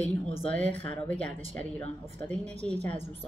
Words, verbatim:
این اوضاع خراب گردشگری ایران افتاده اینه که یکی از روستاهای